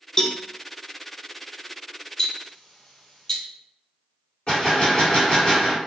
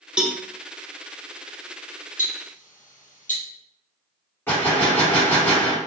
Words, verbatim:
(no speech)